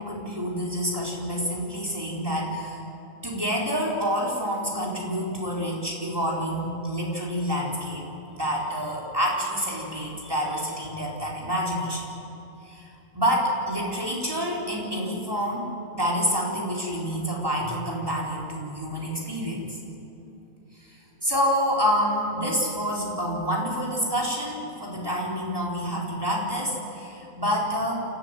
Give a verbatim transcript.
conclude this discussion by simply saying that together all forms contribute to a rich, evolving literary landscape that uh, actually celebrates diversity, depth, and imagination. But literature in any form, that is something which remains a vital companion to human experience. So, um, this was a wonderful discussion. For the time being now, we have to wrap this. But uh,